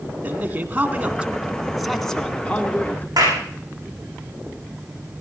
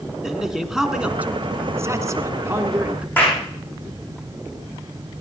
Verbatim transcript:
Then they came hopping up to her, satisfying her hunger and